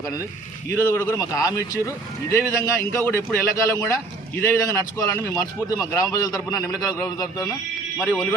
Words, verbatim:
ఈరోజు కూడా కూడా మాకు హామీ ఇచ్చారు. ఇదే విధంగా ఇంకా కూడా ఎప్పుడు ఎల్లకాలం కూడా ఇదే విధంగా నడుచుకోవాలని మేము మనస్ఫూర్తి మా గ్రామ ప్రజల తరఫున నిమ్మలకాయల గ్రామ తరఫున మరి